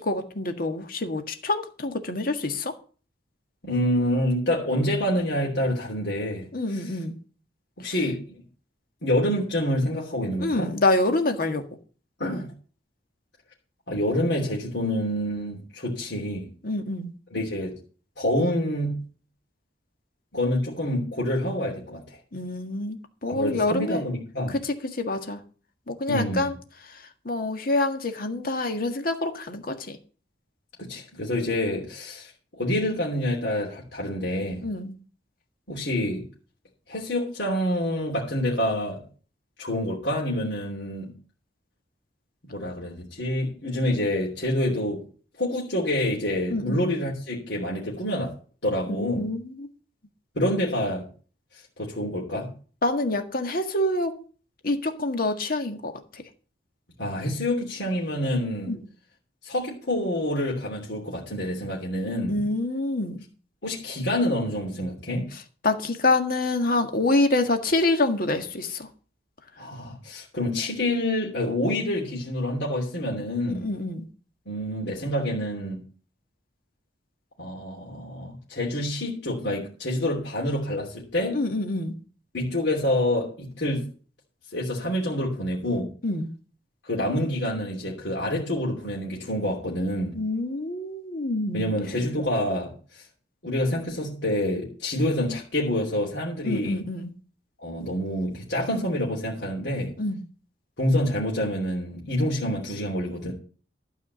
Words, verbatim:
것 같은데 너 혹시 뭐 추천 같은 거 좀 해줄 수 있어? 음, 일단 언제 가느냐에 따라 다른데, 응, 응, 혹시 여름쯤을 생각하고 있는 응. 응, 건가? 나 여름에 가려고. 아, 여름에 제주도는 좋지. 응, 응. 근데 이제 더운 거는 조금 고려를 하고 가야 될 것 같아. 음, 뭐 아무래도 섬이다 여름에 보니까, 그치 그치 맞아. 뭐 그냥 약간 음, 뭐 휴양지 간다 이런 생각으로 가는 거지. 그치. 그래서 이제 어디를 가느냐에 따라 다- 다른데, 응. 혹시 해수욕장 같은 데가 좋은 걸까? 아니면은 뭐라 그래야 되지? 요즘에 이제 제주도에도 포구 쪽에 이제 응, 물놀이를 할 수 있게 많이들 응. 꾸며놨더라고. 음. 그런 데가 더 좋은 걸까? 나는 약간 해수욕이 조금 더 취향인 것 같아. 아, 해수욕이 취향이면은 음. 서귀포를 가면 좋을 것 같은데, 내 생각에는. 음. 혹시 기간은 어느 정도 생각해? 나 기간은 한 오 일에서 칠 일 정도 낼 수 있어. 아, 그럼 칠 일, 오 일을 기준으로 한다고 응, 했으면은, 응, 음, 내 생각에는, 어, 제주시 쪽, 그러니까 제주도를 반으로 갈랐을 응, 때, 응, 응, 위쪽에서 이틀에서 삼 일 정도를 보내고, 응. 그 남은 기간은 이제 그 아래쪽으로 보내는 게 좋은 것 같거든. 음. 왜냐면 제주도가 우리가 생각했었을 때 지도에선 작게 보여서 응, 응, 사람들이 응, 어, 너무 이렇게 작은 섬이라고 생각하는데 응. 동선 잘못 짜면은 이동 시간만 두 시간 걸리거든.